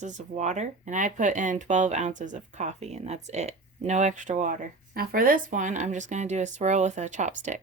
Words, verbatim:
of water, and I put in twelve ounces of coffee, and that's it. No extra water. Now for this one, I'm just going to do a swirl with a chopstick.